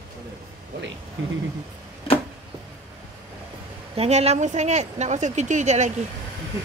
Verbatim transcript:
Boleh. Jangan lama sangat. Nak masuk kerja sekejap lagi.